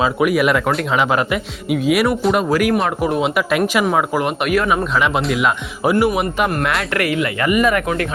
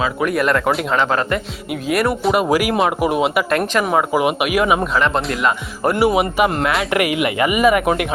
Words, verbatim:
ಮಾಡ್ಕೊಳ್ಳಿ, ಎಲ್ಲರ ಅಕೌಂಟಿಗೆ ಹಣ ಬರುತ್ತೆ. ನೀವು ಏನೂ ಕೂಡ ವರಿ ಮಾಡ್ಕೊಳ್ಳುವಂಥ, ಟೆನ್ಷನ್ ಮಾಡ್ಕೊಳ್ಳುವಂಥ, ಅಯ್ಯೋ ನಮ್ಗೆ ಹಣ ಬಂದಿಲ್ಲ ಅನ್ನುವಂಥ ಮ್ಯಾಟ್ರೇ ಇಲ್ಲ. ಎಲ್ಲರ ಅಕೌಂಟಿಗೆ